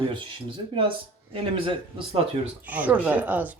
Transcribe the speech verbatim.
şişimizi biraz elimize ıslatıyoruz. Az şurada az